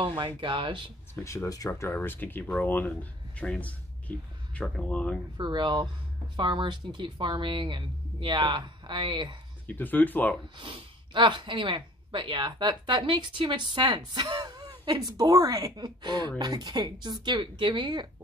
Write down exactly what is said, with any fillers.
Oh my gosh. Let's make sure those truck drivers can keep rolling and trains keep trucking along. For real. Farmers can keep farming and yeah, I... Keep the food flowing. Uh, anyway, but yeah, that, that makes too much sense. It's boring. Boring. Okay, just give, give me...